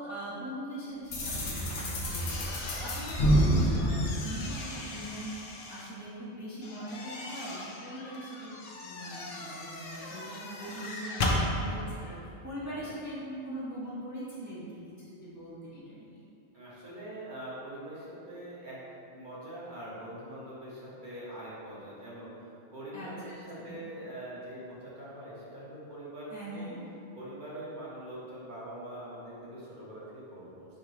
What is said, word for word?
পরিবারের সাথে এরকম কোনো ভ্রমণ করেছিলেন কি? কিছু যদি বলতেন এটা নিয়ে। আসলে আ পরিবারের সাথে এক মজা আর বন্ধু-বান্ধবের সাথে আরেক মজা। যেমন আচ্ছা, পরিবারের আচ্ছা। সাথে অ্যা যেই মজাটা হয় সেটা হলো হ্যাঁ, পরিবারকে হ্যাঁ। পরিবারের মান লোকজন বাবা-মা আমাদেরকে কিন্তু ছোটবেলা থেকে বড় করছে।